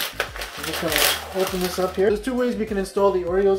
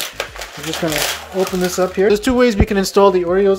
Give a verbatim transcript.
I'm just going to open this up here. There's two ways we can install the Oreos